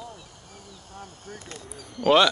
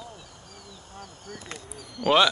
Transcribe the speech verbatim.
What?